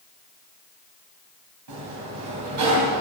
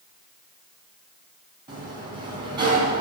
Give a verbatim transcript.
(no speech)